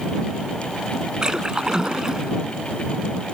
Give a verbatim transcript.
(no speech)